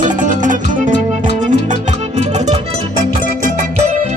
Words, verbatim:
(no speech)